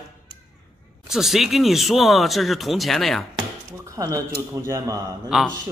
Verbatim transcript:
这谁跟你说这是铜钱的呀？我看着就铜钱嘛，那是。啊